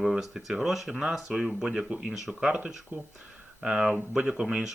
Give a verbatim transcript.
вивести ці гроші на свою будь-яку іншу карточку, в будь-якому іншому